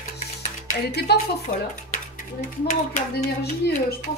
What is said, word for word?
Elle n'était pas faux folle. Hein. Honnêtement, en termes d'énergie, euh, je pense